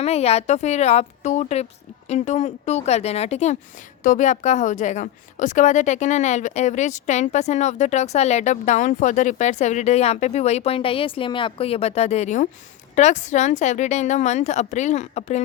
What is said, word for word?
में, या तो फिर आप टू ट्रिप्स इंटू टू कर देना, ठीक है, तो भी आपका हो जाएगा। उसके बाद है taken an average ten percent of the trucks are laid up down for the repairs every day. यहाँ पे भी वही पॉइंट आई है, इसलिए मैं आपको ये बता दे रही हूँ। Trucks runs every day in the month April April